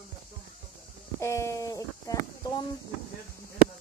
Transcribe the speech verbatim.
eh, Ekaton